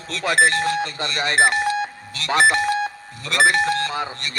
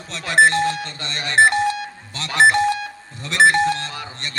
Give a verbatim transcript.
पूजा कर जाएगा। माता रवि कुमार